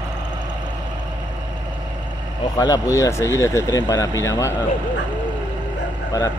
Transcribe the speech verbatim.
Ojalá pudiera seguir este tren para Pinamar, para